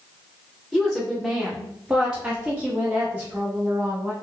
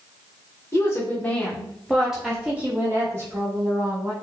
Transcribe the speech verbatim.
He was a good man, but I think he went at this problem the wrong way.